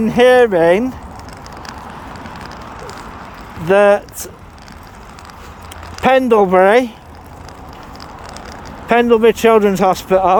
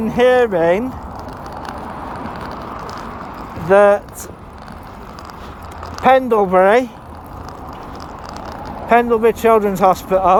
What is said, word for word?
hearing that Pendlebury, Pendlebury Children's Hospital